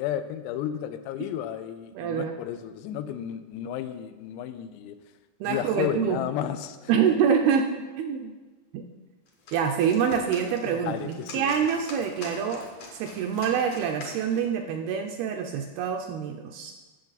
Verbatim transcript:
de gente adulta que está viva y claro. no es por eso, sino que no hay, no hay no vida joven, nada más. Ya, seguimos la siguiente pregunta. ¿En qué año se declaró, se firmó la Declaración de Independencia de los Estados Unidos?